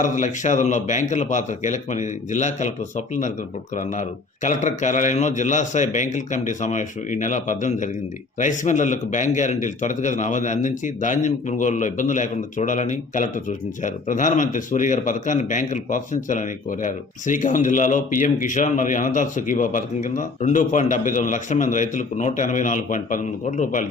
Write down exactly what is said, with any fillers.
భారత లక్ష్యార్థంలో బ్యాంకర్ల పాత్ర కీలకమని జిల్లా కలెక్టర్ స్వప్న నరసింహపుట్కర్ అన్నారు. కలెక్టర్ కార్యాలయంలో జిల్లా స్థాయి బ్యాంకుల కమిటీ సమావేశం ఈ నెల పద్దెనిమిది జరిగింది. రైస్ మిల్లర్లకు బ్యాంక్ గ్యారంటీలు త్వరితగతిన అందించి ధాన్యం కొనుగోలులో ఇబ్బంది లేకుండా చూడాలని కలెక్టర్ సూచించారు. ప్రధానమంత్రి సూర్యగారి పథకాన్ని బ్యాంకులు ప్రోత్సహించాలని కోరారు. శ్రీకాకుళం జిల్లాలో పీఎం కిసాన్ మరియు అన్నదాత సుఖీభావ పథకం కింద రెండు పాయింట్ డెబ్బై తొమ్మిది లక్షల మంది రైతులకు నూట ఎనభై నాలుగు పాయింట్ పదమూడు కోట్ల రూపాయలు